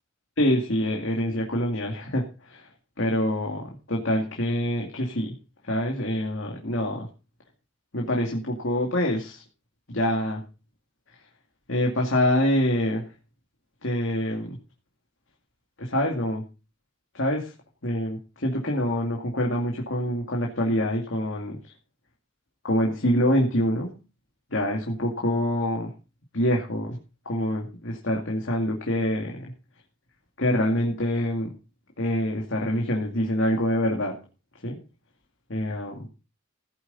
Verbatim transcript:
Sí, sí, he- herencia colonial. Pero total que, que sí, ¿sabes? Eh, no, me parece un poco, pues, ya eh, pasada de, de, pues, ¿sabes? No, ¿sabes? Eh, siento que no, no concuerda mucho con, con la actualidad y con como el siglo veintiuno. Ya es un poco viejo como estar pensando que, que realmente eh, estas religiones dicen algo de verdad, ¿sí? Eh,